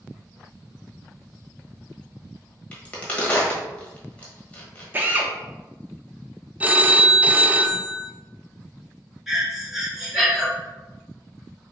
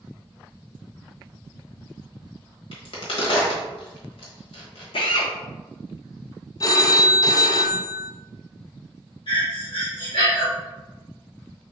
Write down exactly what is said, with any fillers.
Backup.